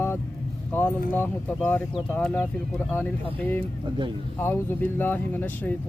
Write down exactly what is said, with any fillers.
قال الله تبارك وتعالى في القرآن الحكيم أعوذ بالله من الشيطان